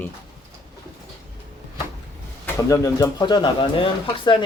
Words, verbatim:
점점 점점 퍼져나가는 확산의